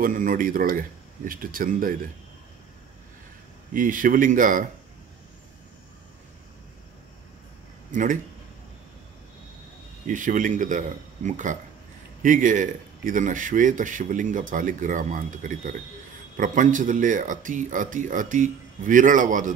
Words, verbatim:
ನೋಡಿ ಇದರೊಳಗೆ ಎಷ್ಟು ಚಂದ ಇದೆ. ಈ ಶಿವಲಿಂಗ ನೋಡಿ, ಈ ಶಿವಲಿಂಗದ ಮುಖ. ಹೀಗೆ ಇದನ್ನು ಶ್ವೇತ ಶಿವಲಿಂಗ ಪಾಲಿಗ್ರಾಮ ಅಂತ ಕರೀತಾರೆ. ಪ್ರಪಂಚದಲ್ಲೇ ಅತಿ ಅತಿ ಅತಿ ವಿರಳವಾದ